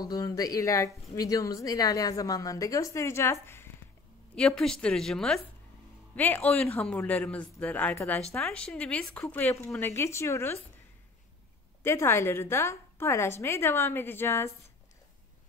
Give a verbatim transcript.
olduğunu da iler, videomuzun ilerleyen zamanlarında göstereceğiz. Yapıştırıcımız ve oyun hamurlarımızdır arkadaşlar. Şimdi biz kukla yapımına geçiyoruz. Detayları da paylaşmaya devam edeceğiz.